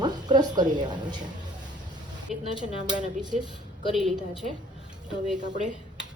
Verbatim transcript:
Crush કરી લેવાનું છે. રીતના છે ને આમળાના પીસીસ કરી લીધા છે. હવે એક આપણે